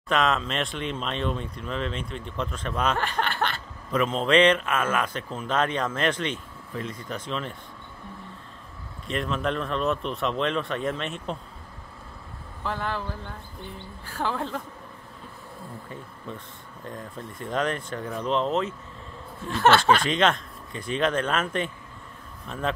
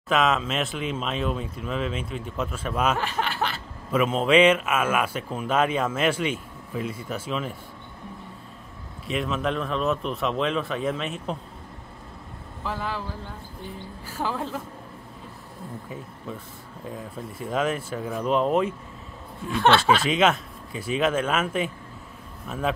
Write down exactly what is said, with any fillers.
Mesli, mayo veintinueve, veinte veinticuatro se va a promover a la secundaria Mesli. Felicitaciones. ¿Quieres mandarle un saludo a tus abuelos allá en México? Hola, abuela y abuelo. Ok, pues eh, felicidades, se gradúa hoy y pues que siga, que siga adelante. Anda